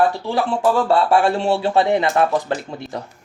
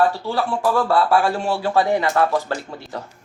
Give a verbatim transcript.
tutulak mo pababa para lumuwag yung kadena, tapos balik mo dito.